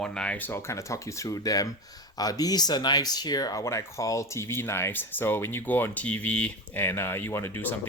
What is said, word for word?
knives, so I'll kind of talk you through them. Uh, these uh, knives here are what I call T V knives. So when you go on T V and uh, you want to do something